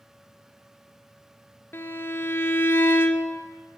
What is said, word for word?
(no speech)